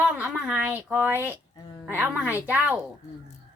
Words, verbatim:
ต้องเอามาให้คอยให้เอามาให้เจ้า